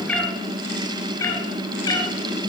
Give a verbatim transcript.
(no speech)